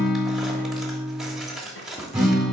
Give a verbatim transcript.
(no speech)